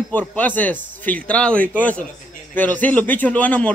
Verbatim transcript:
por pases filtrados y todo eso. Pero sí, los bichos lo van a morder.